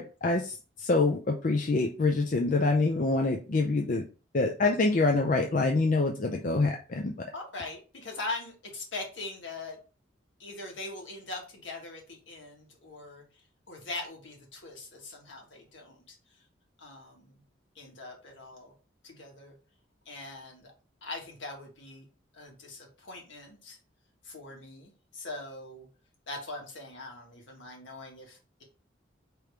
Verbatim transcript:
I so appreciate Bridgerton that I didn't even want to give you the, the. I think you're on the right line. You know what's going to go happen, but All right, because I'm expecting that either they will end up together at the end, or or that will be the twist that somehow they don't um, end up at all together, and I think that would be a disappointment for me. So that's why I'm saying I don't even mind knowing if